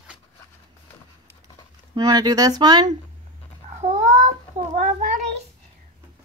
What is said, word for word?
You want to do this one?